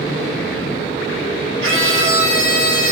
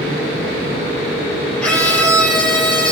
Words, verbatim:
(no speech)